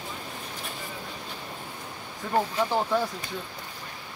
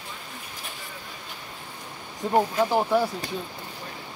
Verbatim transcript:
C'est bon, prends ton temps, c'est chill.